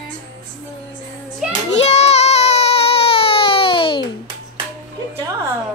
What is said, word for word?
Yay! Good job.